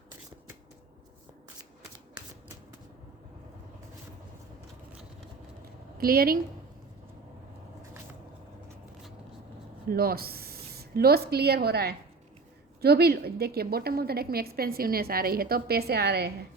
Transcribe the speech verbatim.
Clearing, loss loss clear हो रहा है। जो भी देखिए बॉटम ऑफ द डेक में एक्सपेंसिवनेस आ रही है तो पैसे आ रहे हैं,